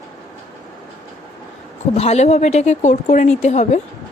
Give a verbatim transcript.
খুব ভালোভাবে এটাকে কোট করে নিতে হবে।